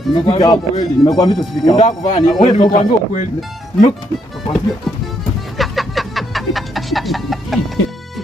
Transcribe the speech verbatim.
Nimekwambia ukweli. Nimekwambia tusifike. Unataka kufanya nini? Wewe nimekwambia ukweli. Nimekwambia